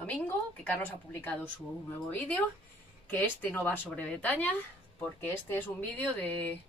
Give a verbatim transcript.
domingo, que Carlos ha publicado su nuevo vídeo, que este no va sobre Betaña, porque este es un vídeo de